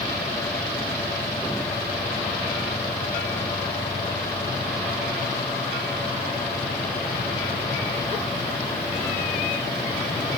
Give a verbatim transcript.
(no speech)